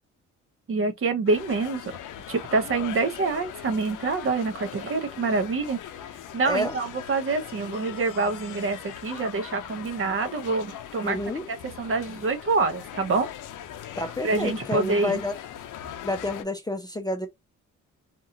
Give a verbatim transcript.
E aqui é bem menos, ó. Tipo, tá saindo dez reais a minha entrada, olha, na quarta-feira, que maravilha. Não, é. Então eu vou fazer assim, eu vou reservar os ingressos aqui, já deixar combinado, vou tomar uhum. a sessão das dezoito horas, tá bom? Tá perfeito. Pra gente poder... Vai dar, dar tempo das crianças chegarem